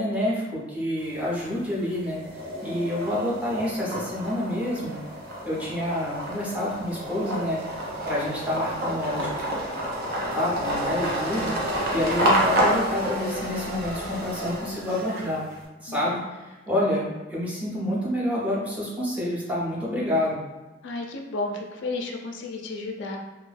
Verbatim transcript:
benéfico, que ajude ali, né? E eu vou adotar isso essa semana mesmo. Eu tinha conversado com minha esposa, né? Pra gente estar marcando tá, né, tudo. E aí eu vou colocar nesse, nesse momento de contação que consigo abordar, sabe? Olha, eu me sinto muito melhor agora com seus conselhos, tá? Muito obrigado. Ai, que bom, fico feliz que eu consegui te ajudar.